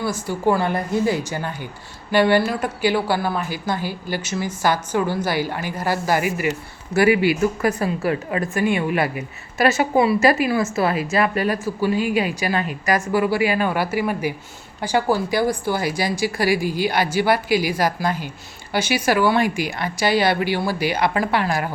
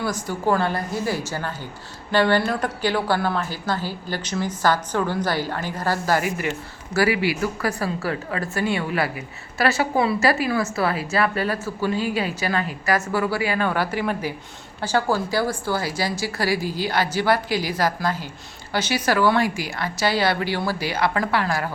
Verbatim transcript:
वस्तू कोणालाही द्यायच्या नाहीत. नव्याण्णव टक्के लोकांना माहीत नाही लक्ष्मी साथ सोडून जाईल आणि घरात दारिद्र्य, गरिबी, दुःख, संकट, अडचणी येऊ लागेल. तर अशा कोणत्या तीन वस्तू आहेत ज्या आपल्याला चुकूनही घ्यायच्या नाहीत? त्याचबरोबर या नवरात्रीमध्ये अशा कोणत्या वस्तू आहेत ज्यांची खरेदी ही अजिबात केली जात नाही? अशी सर्व माहिती आजच्या या व्हिडिओमध्ये आपण पाहणार आहोत.